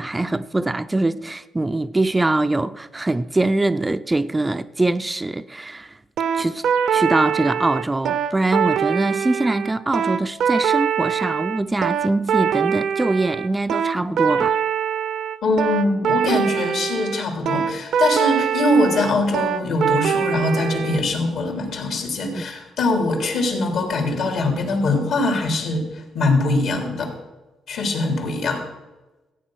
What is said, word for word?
还很复杂，就是你你必须要有很坚韧的这个坚持，去去到这个澳洲，不然我觉得新西兰跟澳洲的在生活上、物价、经济等等、就业应该都差不多吧。嗯，我感觉是差不多，但是因为我在澳洲有读书，然后在这边也生活了蛮长时间，但我确实能够感觉到两边的文化还是蛮不一样的，确实很不一样。